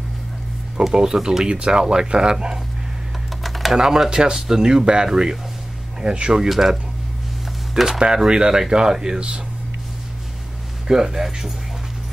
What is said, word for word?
Put both of the leads out like that. And I'm going to test the new battery and show you that this battery that I got is good actually.